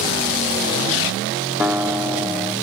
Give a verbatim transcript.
(no speech)